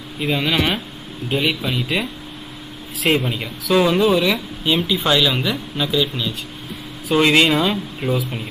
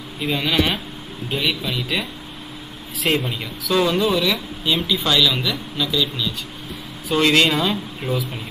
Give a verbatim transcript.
இதை வந்து நம்ம டெலீட் பண்ணிவிட்டு சேவ் பண்ணிக்கிறேன். ஸோ வந்து ஒரு எம்டி ஃபைலை வந்து நான் க்ரியேட் பண்ணியாச்சு. ஸோ இதையும் நான் க்ளோஸ் பண்ணிக்கிறேன்.